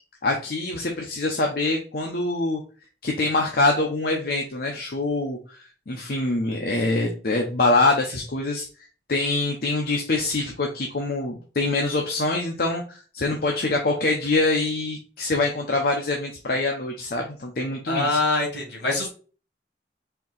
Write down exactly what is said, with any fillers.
Aqui você precisa saber quando que tem marcado algum evento, né? Show, enfim, é, é, balada, essas coisas. Tem, tem um dia específico aqui, como tem menos opções, então você não pode chegar qualquer dia e que você vai encontrar vários eventos para ir à noite, sabe? Então tem muito isso. Ah, entendi. Mas os